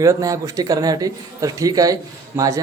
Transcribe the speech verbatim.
मिळत नाही या गोष्टी करण्यासाठी, तर ठीक आहे. माझ्या